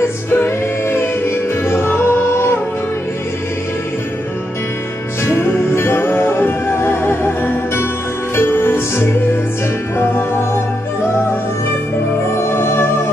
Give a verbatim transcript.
Sits upon